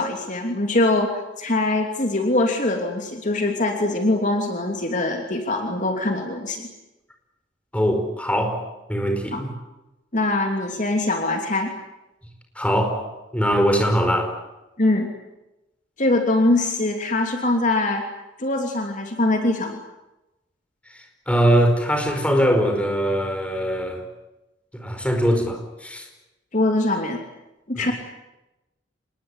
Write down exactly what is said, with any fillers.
一些，你就猜自己卧室的东西，就是在自己目光所能及的地方能够看到东西。哦，好，没问题。好，那你先想，我来猜。好，那我想好了。嗯，这个东西它是放在桌子上的还是放在地上的？呃，它是放在我的啊，算桌子吧。桌子上面。它